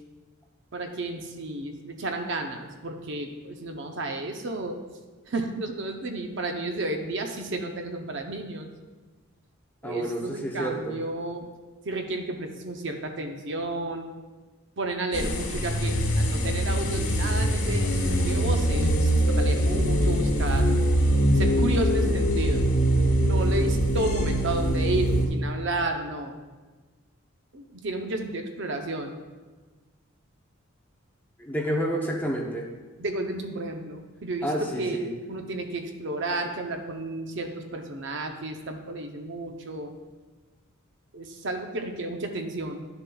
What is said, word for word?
para que sí le echaran ganas, porque pues, si nos vamos a eso, los juegos de ni- para niños de hoy en día sí se nota que son para niños. Ah, bueno, eso Estos, sí en es cierto. cambio, sí requieren que prestes con cierta atención, ponen a leer música que al no tener audio ni nada en ese sentido, voces, toca leer mucho, buscar, ser curioso en ese sentido. No le dices todo momento a dónde ir, con quién hablar, no. Tiene mucho sentido de exploración. ¿De qué juego exactamente? De Golden Sun, por ejemplo, que yo he Ah, visto sí, que sí. uno tiene que explorar, que hablar con ciertos personajes, tampoco le dice mucho. Es algo que requiere mucha atención.